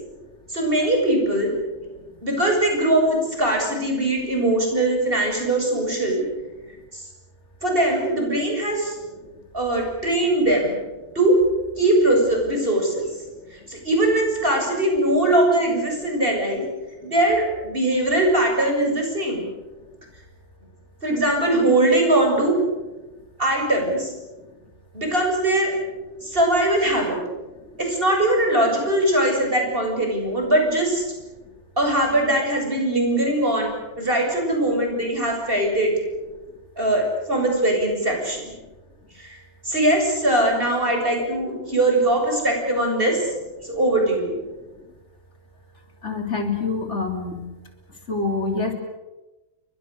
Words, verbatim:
So many people, because they grow up with scarcity, be it emotional, financial, or social, for them, the brain has uh, trained them to keep resources. So even when scarcity no longer exists in their life, their behavioral pattern is the same. For example, holding on to items becomes their survival habit. It's not even a logical choice at that point anymore, but just a habit that has been lingering on right from the moment they have felt it uh, from its very inception. So yes, uh, now I'd like to hear your perspective on this. So over to you. Uh, thank you. Um, so yes,